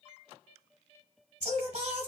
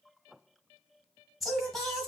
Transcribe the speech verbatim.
Jingle bells.